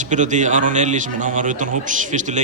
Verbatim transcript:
spyrja út í Aron Elís, hann var utan hóps fyrstu leik